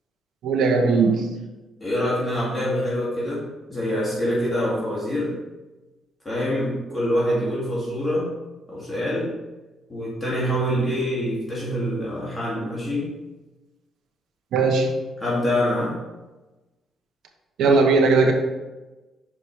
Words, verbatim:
قول يا جميل. ايه رأيك نلعب لعبة حلوة كده زي أسئلة كده أو فوازير؟ فاهم، كل واحد يقول فزورة أو سؤال، والتاني يحاول ايه يكتشف الحل. ماشي. ماشي. هبدأ أنا. يلا بينا كده كده.